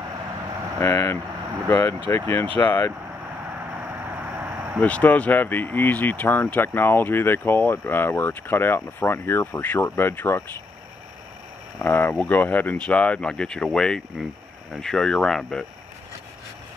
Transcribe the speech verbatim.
And I'm going to go ahead and take you inside. This does have the easy turn technology, they call it, uh, where it's cut out in the front here for short bed trucks. Uh, we'll go ahead inside and I'll get you to wait and, and show you around a bit.